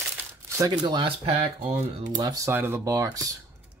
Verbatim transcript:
Second to last pack on the left side of the box.